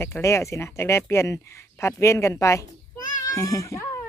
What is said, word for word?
แต่ก็แล้วสินะจะได้เปลี่ยนผัดเว้นกันไป